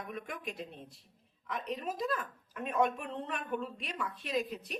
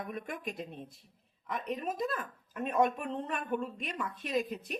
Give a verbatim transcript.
গুলোকেও কেটে নিয়েছি। আর এর মধ্যে না আমি অল্প নুন আর হলুদ দিয়ে মাখিয়ে রেখেছি,